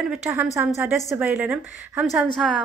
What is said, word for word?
ብቻ ሃምሳ ሃምሳ ደስ ባይለንም ሃምሳ ሃምሳ